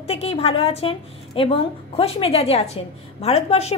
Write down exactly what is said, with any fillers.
প্রত্যেকেই ভালো আছেন এবং খোশ মেজাজে আছেন। ভারতবর্ষে